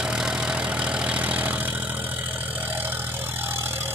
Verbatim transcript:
(no speech)